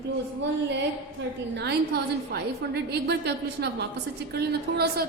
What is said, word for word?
Close one lakh thirty nine thousand five hundred. एक बार calculation आप वापस से चेक कर लेना, थोड़ा सा